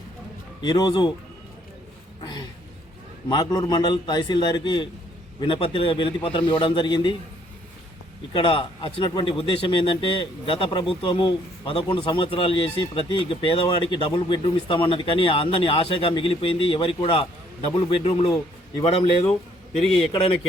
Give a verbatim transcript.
ఈరోజు మాక్లూరు మండల్ తహసీల్దార్కి వినపత్తి వినతి పత్రం ఇవ్వడం జరిగింది. ఇక్కడ వచ్చినటువంటి ఉద్దేశం ఏంటంటే, గత ప్రభుత్వము పదకొండు సంవత్సరాలు చేసి ప్రతి పేదవాడికి డబుల్ బెడ్రూమ్ ఇస్తామన్నది, కానీ అందని ఆశగా మిగిలిపోయింది. ఎవరికి కూడా డబుల్ బెడ్రూమ్లు ఇవ్వడం లేదు. తిరిగి ఎక్కడైనా